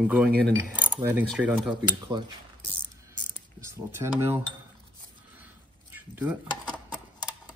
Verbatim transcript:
Going in and landing straight on top of your clutch. This little ten mil should do it.